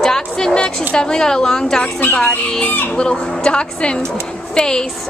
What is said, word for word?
Dachshund mix. She's definitely got a long dachshund body, little dachshund face.